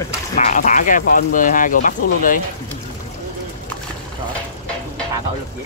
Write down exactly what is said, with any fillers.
Mà thả cái iPhone mười hai rồi bắt xuống luôn đi. Thả thổi lực gì?